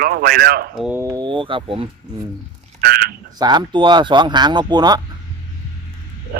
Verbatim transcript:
ร้องไว้แล้วโอ้ครับผมอืมสามตัวสองหางเนาะปูเนาะ